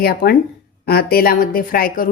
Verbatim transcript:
हे आपण तेलामध्ये फ्राय करू